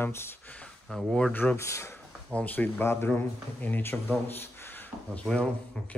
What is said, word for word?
uh, wardrobes, ensuite bathroom in each of those as well. Okay.